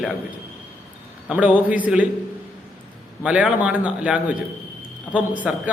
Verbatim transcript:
Language. നമ്മുടെ ഓഫീസുകളിൽ മലയാളമാണ് ലാംഗ്വേജ്. അപ്പം സർക്കാർ